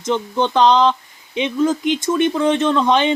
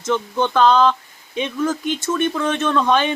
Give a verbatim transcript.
যোগ্যতা এগুলো কিছুরই প্রয়োজন হয়